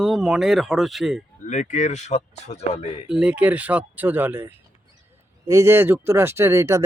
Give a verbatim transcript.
মনের হরষে লেকের স্বচ্ছ জলে লেকের স্বচ্ছ জলে এই যে যুক্তরাষ্ট্রের এটা